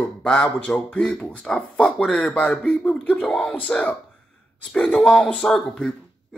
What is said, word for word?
Vibe with your people. Stop fuck with everybody. Be, give your own self. Spin your own circle, people.